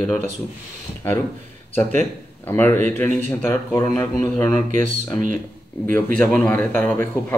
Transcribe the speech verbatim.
এৰত আছো আৰু যাতে আমাৰ এই ট্ৰেনিং সেন্টাৰত কৰোনাৰ কোনো ধৰণৰ কেছ আমি বিয়পি যাব নোৱাৰে তাৰ বাবে খুব